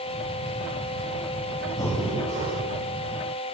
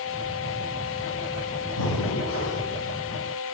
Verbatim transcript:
(no speech)